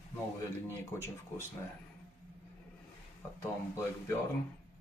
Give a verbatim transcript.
Новая линейка очень вкусная. Потом Blackburn.